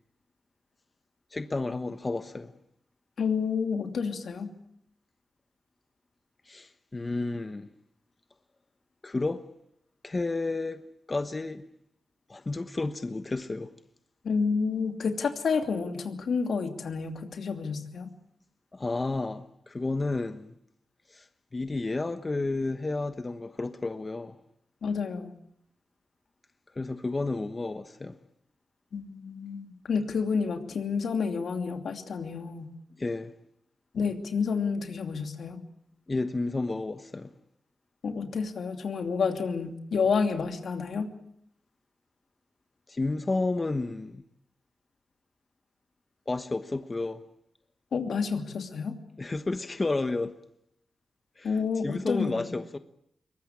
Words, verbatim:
식당을 한번 가봤어요. 오, 어떠셨어요? 음, 그렇게까지 만족스럽진 못했어요. 오, 그 찹쌀공 엄청 큰 거 있잖아요. 그거 드셔보셨어요? 아, 그거는 미리 예약을 해야 되던가 그렇더라고요. 맞아요. 그래서 그거는 못 먹어봤어요. 근데 그분이 막 딤섬의 여왕이라고 하시잖아요. 예, 네, 딤섬 드셔보셨어요? 예, 딤섬 먹어봤어요. 어, 어땠어요? 정말 뭐가 좀 여왕의 맛이 나나요? 딤섬은 맛이 없었고요. 어, 맛이 없었어요? 솔직히 말하면 어, 딤섬은 어떤, 맛이 없었고